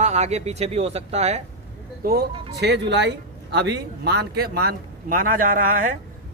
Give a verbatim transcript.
आगे पीछे भी हो सकता है। तो छह जुलाई अभी मान के मान माना जा रहा है